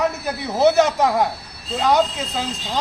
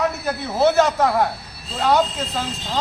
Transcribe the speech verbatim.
यदि हो जाता है तो आपके संस्थान